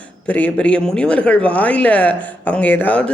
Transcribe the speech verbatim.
பெரிய பெரிய முனிவர்கள் வாயில் அவங்க ஏதாவது